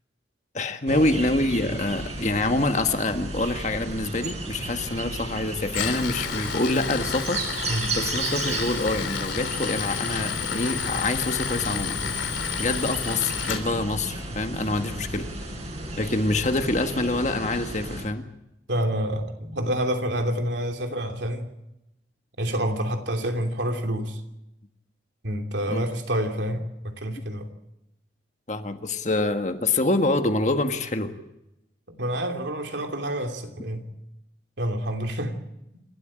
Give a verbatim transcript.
ناوي ناوي آه، يعني عموما اصلا أنا بقول لك حاجه، انا بالنسبه لي مش حاسس ان انا بصراحه عايز اسافر. يعني انا مش مش بقول لا للسفر، بس في نفس الوقت مش بقول اه. يعني لو جت فوق يعني انا ايه، عايز فلوس كويس عموما. جت بقى في مصر، جت بره مصر، فاهم؟ انا ما عنديش مشكله، لكن مش هدفي الاسمى اللي هو لا انا عايز اسافر، فاهم؟ لا لا لا، هذا هدف من الأهداف إن أنا عايز أسافر عشان أعيش أفضل، حتى سيبك من حوار الفلوس. أنت لايف امم ستايل، فاهم؟ بتكلم في كده بقى. فاهمك، بس آه، بس الغربه برضه، ما الغربه مش حلوه. ما أنا عارف الأول مش حلوة كل حاجة، بس يعني يلا الحمد لله.